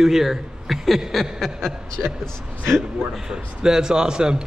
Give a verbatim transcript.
here. Chess. To warn him first. That's awesome.